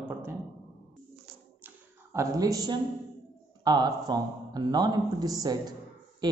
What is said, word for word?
पढ़ते हैं। A relation R from a non-empty set